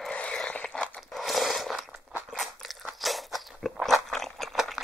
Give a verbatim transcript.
(no speech)